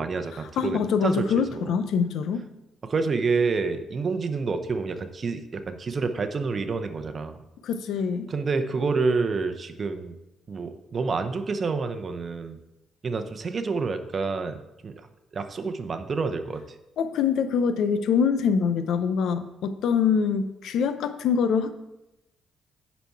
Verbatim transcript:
많이 하잖아 아 드론에 맞아 폭탄 맞아 설치해서. 그렇더라 진짜로. 아, 그래서 이게 인공지능도 어떻게 보면 약간 기, 약간 기술의 발전으로 이뤄낸 거잖아. 그치. 근데 그거를 지금 뭐 너무 안 좋게 사용하는 거는 이게 나 좀 세계적으로 약간 좀 약- 약속을 좀 만들어야 될 것 같아. 어 근데 그거 되게 좋은 생각이다. 뭔가 어떤 규약 같은 거를